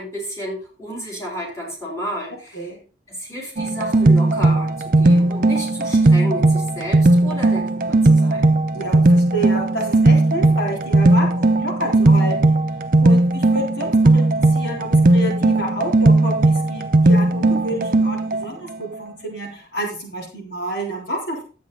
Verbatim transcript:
ein bisschen Unsicherheit ganz normal. Okay. Es hilft, die Sache locker anzugehen und nicht zu streng mit sich selbst oder der Gruppe zu sein. Ja, verstehe. Das ist echt hilfreich, die Erwartungen locker zu halten. Und mich würde sonst noch interessieren, ob es kreative Outdoor-Hobbys gibt, die an ungewöhnlichen Orten besonders gut funktionieren. Also zum Beispiel Malen am Wasser.